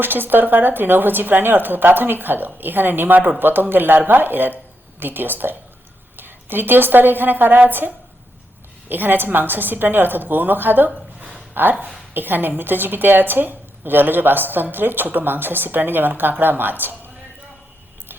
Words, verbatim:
পুষ্টি স্তরকারা তৃণভোজী প্রাণী অর্থাৎ প্রাথমিক খাদ্য। এখানে নেমাটোড পতঙ্গের লার্ভা, এরা দ্বিতীয় স্তরে। তৃতীয় স্তরে এখানে কারা আছে? এখানে আছে মাংসাশী প্রাণী অর্থাৎ গৌণ খাদ্য, আর এখানে মৃতজীবিতে আছে জলজ বাস্তুতন্ত্রের ছোট মাংসাশী প্রাণী যেমন কাঁকড়া, মাছ।